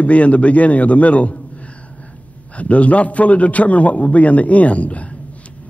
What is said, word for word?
be in the beginning or the middle does not fully determine what will be in the end.